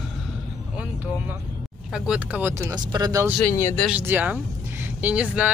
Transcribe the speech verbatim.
Он дома. Погодка вот у нас продолжение дождя. Я не знаю.